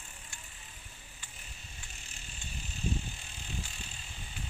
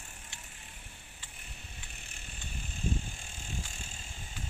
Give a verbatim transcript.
(no speech)